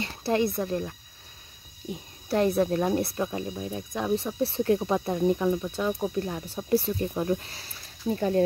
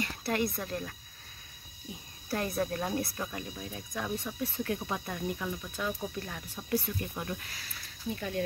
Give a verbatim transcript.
ता इजाबेला ता इजाबेला पनि यस प्रकारले भइरहेको छ। अब सबै सुकेको पत्ताहरू निकाल्नुपर्छ, कोपिलाहरू सबै सुकेकोहरू निकालेर